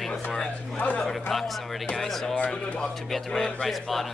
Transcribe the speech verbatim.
for, for the puck somewhere the guys are to be at the right, right spot.